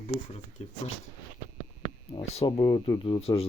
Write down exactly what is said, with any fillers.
Буфер такий втертий. Особливо тут, оце ж